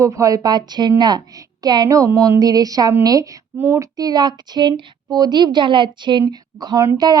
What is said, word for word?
ফল পাচ্ছেন না? কেন মন্দিরের সামনে মূর্তি রাখছেন, প্রদীপ জ্বালাচ্ছেন, ঘণ্টা